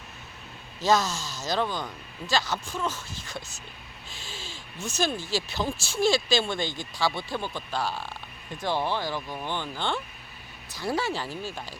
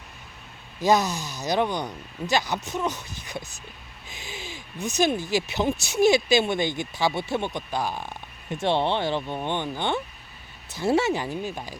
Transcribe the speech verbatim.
야, 여러분, 이제 앞으로 이것이 무슨 이게 병충해 때문에 이게 다 못해 먹겠다. 그죠, 여러분? 어? 장난이 아닙니다, 이거.